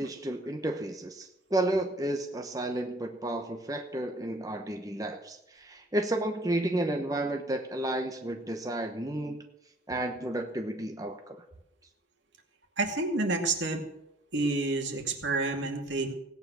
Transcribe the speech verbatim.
digital interfaces. Color is a silent but powerful factor in our daily lives. It's about creating an environment that aligns with desired mood and productivity outcome. I think the next step is experimenting